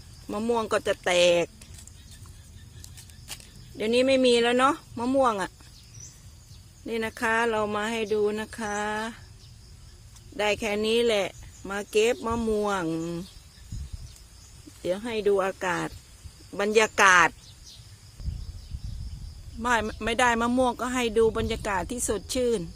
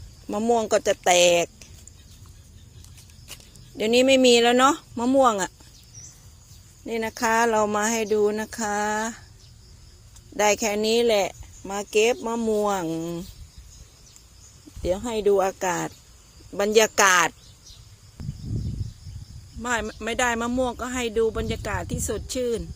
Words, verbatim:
มะม่วงก็จะแตกเดี๋ยวนี้ไม่มีแล้วเนาะมะม่วงอ่ะนี่นะคะเรามาให้ดูนะคะได้แค่นี้แหละมาเก็บมะม่วงเดี๋ยวให้ดูอากาศบรรยากาศไม่ไม่ได้มะม่วงก็ให้ดูบรรยากาศที่สดชื่น